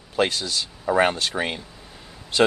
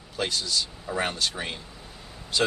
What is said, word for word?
places around the screen. So